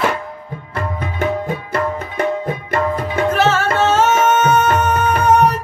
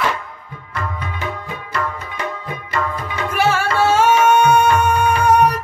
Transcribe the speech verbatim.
(no speech)